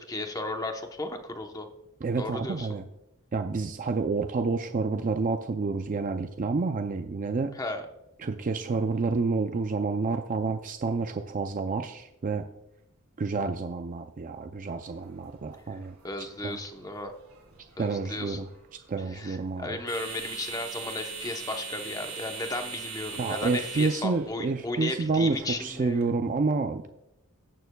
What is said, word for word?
Türkiye serverlar çok sonra kuruldu. Evet Doğru abi diyorsun. hani ya biz hadi Orta Doğu serverlarına atılıyoruz genellikle ama hani yine de He. Türkiye serverlarının olduğu zamanlar falan fistan da çok fazla var ve güzel zamanlardı ya güzel zamanlardı. Hani cidden, Özlüyorsun değil mi? cidden Özlüyorsun. özlüyorum. Cidden özlüyorum Ya abi. bilmiyorum, benim için her zaman F P S başka bir yerde. Yani neden bilmiyorum. Ya Neden F P S var? Oyn F P S'i F P S'i ben oynayabildiğim de çok için. seviyorum ama